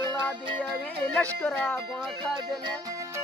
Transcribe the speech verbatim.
लश्करा